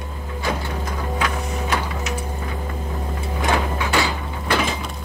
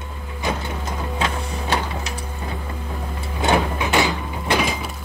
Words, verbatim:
(no speech)